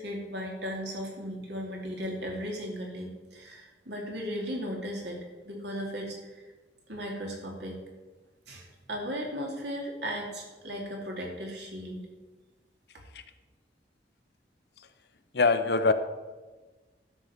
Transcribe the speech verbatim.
hit by tons of meteor material every single day, but we rarely notice it because of its microscopic. Our atmosphere acts like a protective shield. Yeah, you're right.